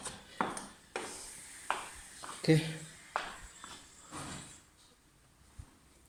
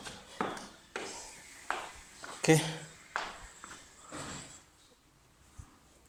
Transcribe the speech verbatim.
Oke.